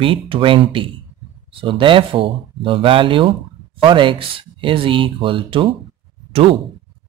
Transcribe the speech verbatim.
be twenty. So therefore the value for x is equal to two.